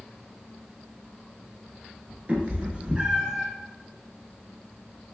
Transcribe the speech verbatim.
(no speech)